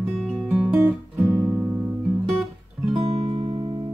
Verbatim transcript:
(no speech)